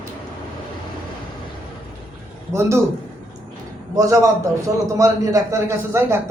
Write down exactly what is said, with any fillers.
বন্ধু মজা বাদ দাও, চলো তোমার নিয়ে ডাক্তারের কাছে যাই। ডাক্তার